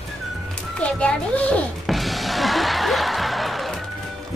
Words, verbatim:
เก็บเดี๋ยวนี้